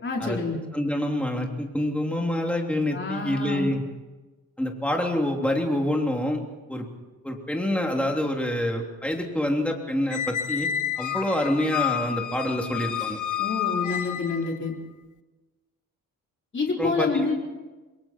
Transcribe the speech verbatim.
ஆ அரைச்ச சொல்லுங்க. சந்தனம், மணக்கும் குங்குமம், அழகு நெத்தியிலே. ஆ. அந்த பாடல் ஒ வரி ஒவ்வொன்னும் ஒரு ஒரு பெண்ண அதாவது ஒரு வயதுக்கு வந்த பெண்ண பத்தி அவ்வளோ அருமையா அந்த பாடல்ல சொல்லியிருப்பாங்க. ஓ! நல்லது, நல்லது. இது அப்புறம் போல வந்து பார்த்தீங்க